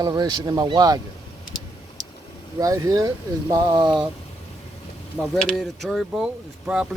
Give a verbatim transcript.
elevation in my wagon. Right here is my uh, my radiator turbo. It's properly